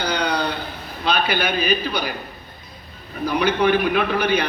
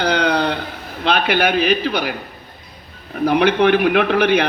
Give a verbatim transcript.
വാക്കെല്ലാവരും ഏറ്റു പറയണം. നമ്മളിപ്പോൾ ഒരു മുന്നോട്ടുള്ളൊരു